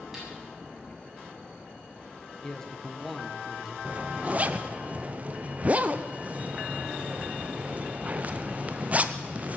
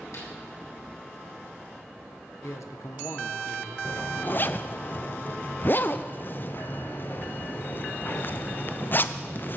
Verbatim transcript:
He has become one with his